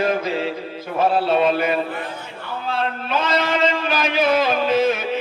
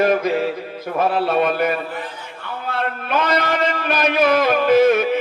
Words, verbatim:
সুবহানাল্লাহ বলেন। আমার নয়ন নয়ন